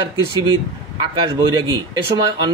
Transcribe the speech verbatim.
কৃষিবিদ আকাশ বৈরাগী। এ সময়